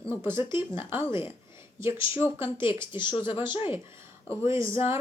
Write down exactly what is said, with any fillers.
ну, позитивна, але якщо в контексті що заважає, ви зараз